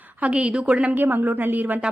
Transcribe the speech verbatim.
ಹಾಗೆ ಇದು ಕೂಡ ನಮಗೆ ಮಂಗಳೂರಿನಲ್ಲಿ ಇರುವಂಥ